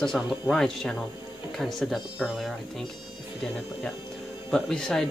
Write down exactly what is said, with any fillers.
That's on Ryan's channel. I kind of said that earlier, I think, if you didn't, but yeah. But we decided